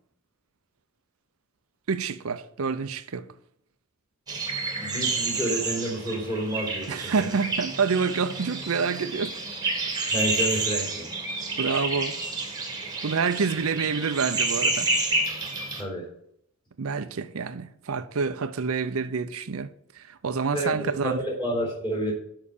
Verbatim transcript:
Üç şık var. Dördüncü şık yok. Fizik öğretmenine bu soru sorulmaz diyorsun. Hadi bakalım, çok merak ediyorum. Benjamin Franklin. Bravo. Bunu herkes bilemeyebilir bence bu arada. Tabii. Belki yani. Farklı hatırlayabilir diye düşünüyorum. O zaman sen kazandın.